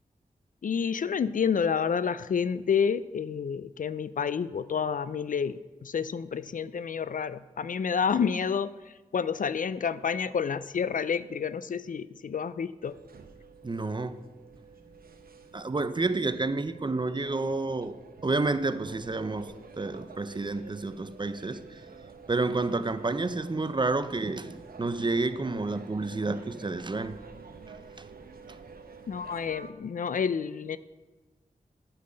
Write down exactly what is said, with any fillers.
Y yo no entiendo, la verdad, la gente eh, que en mi país votó a Milei. O sea, es un presidente medio raro. A mí me daba miedo cuando salía en campaña con la sierra eléctrica. No sé si, si lo has visto. No. Ah, bueno, fíjate que acá en México no llegó, obviamente pues sí sabemos de presidentes de otros países, pero en cuanto a campañas es muy raro que nos llegue como la publicidad que ustedes ven. No, eh, no, el,